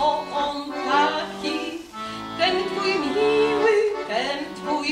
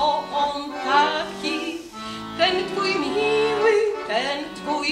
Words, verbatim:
On taki, ten twój miły, ten twój